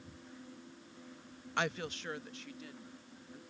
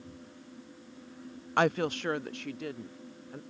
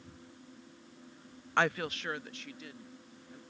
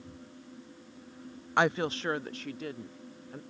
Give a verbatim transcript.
I feel sure that she didn't. And